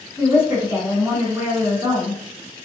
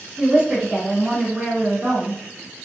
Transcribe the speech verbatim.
We whispered together and wondered where we were going.